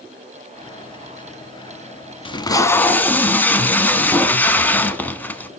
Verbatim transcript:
(no speech)